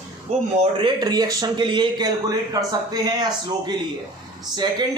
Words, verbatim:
वो moderate reaction के लिए कैलकुलेट कर सकते हैं या स्लो के लिए। सेकेंड